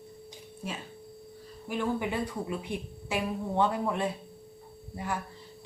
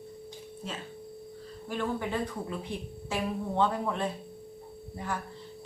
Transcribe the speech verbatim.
เนี่ยไม่รู้มันเป็นเรื่องถูกหรือผิดเต็มหัวไปหมดเลยนะคะ